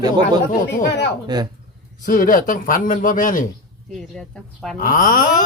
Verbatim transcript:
เดี๋ยวบ่เบิ่งโทษโทษซื้อได้ตั้งฝันมันบ่แม่นี่ซื้อแล้วตั้งฝันอ้าว